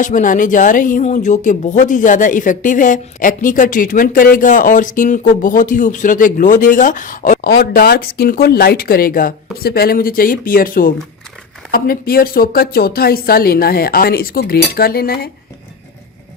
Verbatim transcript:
बनाने जा रही हूँ जो कि बहुत ही ज्यादा इफेक्टिव है, एक्नी का ट्रीटमेंट करेगा और स्किन को बहुत ही खूबसूरत ग्लो देगा और, और डार्क स्किन को लाइट करेगा। सबसे पहले मुझे चाहिए पियर सोप। आपने पियर सोप का चौथा हिस्सा लेना है, मैंने इसको ग्रेट कर लेना है।